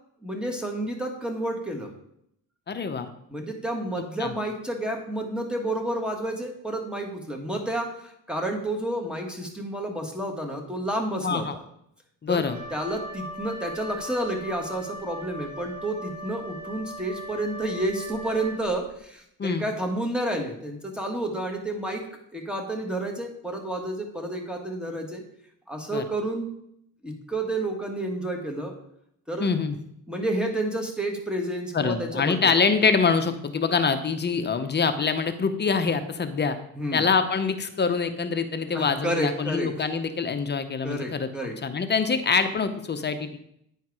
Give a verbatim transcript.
म्हणजे संगीतात कन्व्हर्ट केलं. अरे वाह! म्हणजे त्या मधल्या छान. माईकच्या गॅपमधनं ते बरोबर वाजवायचे, परत माईक उचलाय मग त्या कारण तो जो माईक सिस्टमवाला बसला होता ना, तो लांब बसला हां, हां. होता. तर बरं. त्याला तिथनं त्याच्या लक्षात आलं, की असा-असा प्रॉब्लेम आहे. पण तो तिथनं उठून स्टेजपर्यंत येईस्तोपर्यंत ते काय हं. थांबून नाही राहिले. त्यांचं चालू होतं आणि ते माईक एका हाताने धरायचे, परत वाजवायचे, परत एका हाताने धरायचे. असं बरं. करून इतकं ते लोकांनी एन्जॉय केलं. तर हं, हं. म्हणजे हे त्यांचं स्टेज प्रेझेन्स किंवा खरंच आणि त्याच्याबद्दल. टॅलेंटेड म्हणू शकतो, की बघा ना, ती जी अ, जी आपल्यामध्ये त्रुटी आहे आता सध्या, त्याला हं. आपण मिक्स करून एकंदरीतपणे ते वाजवून करेक्ट, दाखवलं आणि करेक्ट. लोकांनी देखील एन्जॉय केलं. म्हणजे करेक्ट, खरंच खूप करेक्ट. छान आणि त्यांची एक ॲड पण होती सोसायटी